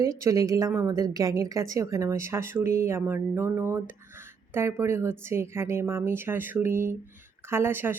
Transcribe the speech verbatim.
চলে গেলাম আমাদের গ্যাংয়ের কাছে। ওখানে আমার শাশুড়ি, আমার ননদ, তারপরে হচ্ছে এখানে মামি শাশুড়ি, খালা শাশুড়ি,